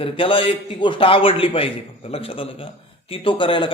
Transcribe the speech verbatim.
तर त्याला एक ती गोष्ट आवडली पाहिजे, फक्त लक्षात आलं का, ती तो करायला